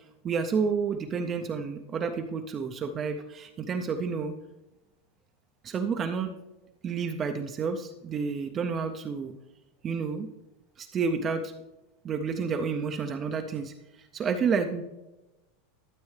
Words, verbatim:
We are so dependent on other people to survive in terms of, you know, some people cannot live by themselves. They don't know how to, you know, stay without regulating their own emotions and other things. So I feel like